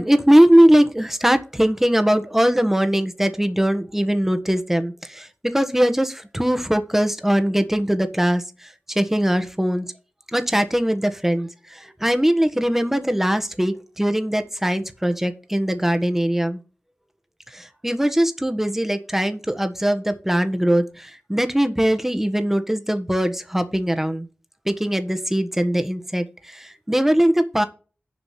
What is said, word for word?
It made me like start thinking about all the mornings that we don't even notice them because we are just too focused on getting to the class, checking our phones, or chatting with the friends. I mean, like, remember the last week during that science project in the garden area? We were just too busy, like, trying to observe the plant growth that we barely even noticed the birds hopping around, picking at the seeds and the insect. They were like the part